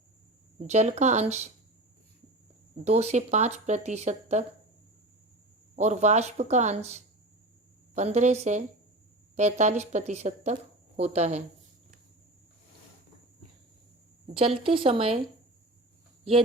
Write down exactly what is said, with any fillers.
जल का अंश दो से पाँच प्रतिशत तक और वाष्प का अंश पंद्रह से पैंतालीस प्रतिशत तक होता है। जलते समय